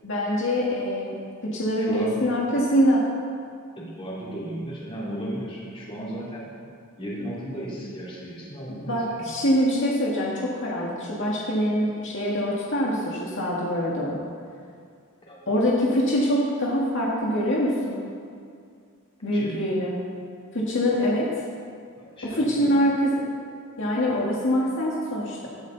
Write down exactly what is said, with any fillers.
Bence e, fıçıların Şu an E'sinin arkasında. evet, farklı da olabilir. Ha, olabilir. Şu an zaten yerin altındayız yer seviyesinde ama Bak neyse. şimdi bir şey söyleyeceğim. Çok karanlık. Şu baş fenerini şeye doğru tutar mısın? Şu sağa duvara doğru. Oradaki fıçı çok daha farklı görüyor musun? Fıçı. Büyüklüğünü. Fıçının evet. O Şey, fıçının arkası yani orası mahzen sonuçta.